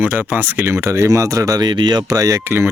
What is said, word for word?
Metre পাঁচ kilometre. এই মাত্রাটার area প্রায় এক কিলোমিটার।